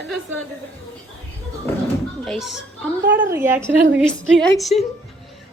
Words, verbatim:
guys അമ്പാടെ reaction ആയിരുന്നു guys reaction